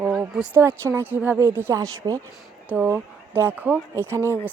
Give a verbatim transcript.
ও বুঝতে পারছে না কিভাবে এদিকে আসবে। তো দেখো এখানে